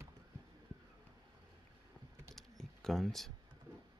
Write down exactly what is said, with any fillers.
Ikant